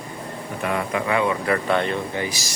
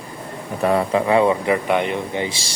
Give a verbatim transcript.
Tara, tara, order tayo guys.